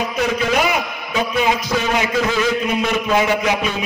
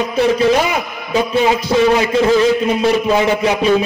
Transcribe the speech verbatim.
doctor केला doctor अक्षय वायकर हे एक नंबर वार्डातले आपले